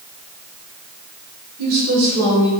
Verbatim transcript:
You still slow me.